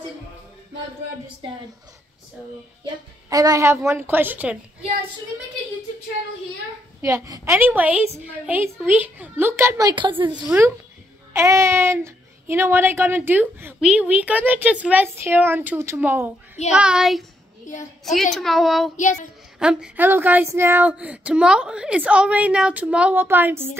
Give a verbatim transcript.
My brother's dad. So, yep. And I have one question. Yeah, should we make a YouTube channel here? Yeah. Anyways, hey, we look at my cousin's room, and you know what I gonna do? We we gonna just rest here until tomorrow. Yeah. Bye. Yeah. See okay. you tomorrow. Yes. Um. Hello, guys. Now tomorrow it's already now tomorrow, but I'm still.